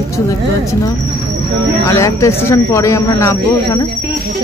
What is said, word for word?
দেখতে পাচ্ছি না। আর একটা স্টেশন পরে আমরা নামবো এখানে।